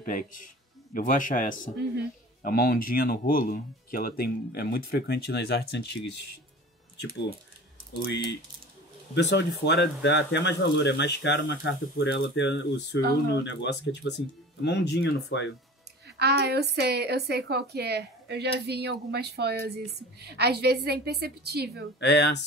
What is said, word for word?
Pack. Eu vou achar essa. Uhum. É uma ondinha no rolo que ela tem, é muito frequente nas artes antigas. Tipo, o, o pessoal de fora dá até mais valor. É mais caro uma carta por ela ter o surreal uhum. no negócio, que é tipo assim, uma ondinha no foil. Ah, eu sei, eu sei qual que é. Eu já vi em algumas foils isso. Às vezes é imperceptível. É,